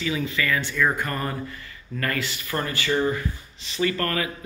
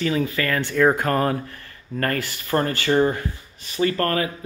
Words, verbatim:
ceiling fans, aircon, nice furniture. Sleep on it.